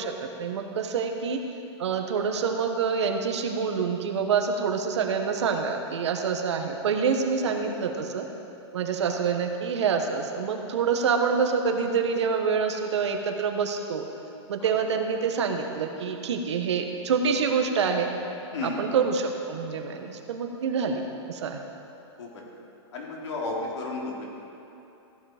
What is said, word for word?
शकत नाही. मग कसं आहे, की अ, थोडंसं मग अ, यांच्याशी बोलून, की बाबा असं थोडंसं सगळ्यांना सांगा, की असं-असं आहे. पहिलेच मी सांगितलं तसं माझ्या सासूबाईंना, की हे असं-असं. मग थोडंसं आपण कसं कधीतरी जेव्हा वेळ असतो तेव्हा एकत्र बसतो. मग तेव्हा त्यांनी ते सांगितलं, की "ठीक आहे, हे छोटीशी गोष्ट आहे. हं. आपण करू शकतो म्हणजे मॅनेज." तर मग ती झाली असं आहे. खूपच छान. आणि मग जेव्हा ऑफिसवरून घरी